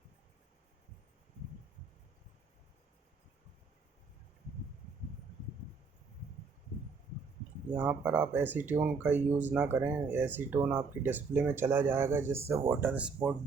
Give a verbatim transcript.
यहाँ पर आप एसीटोन का यूज़ ना करें, एसीटोन आपकी डिस्प्ले में चला जाएगा जिससे वाटर स्पॉट